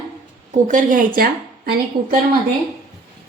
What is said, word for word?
cooker घ्यायचा आणि कुकरमध्ये